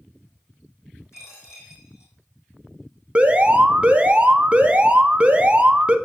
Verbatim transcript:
(no speech)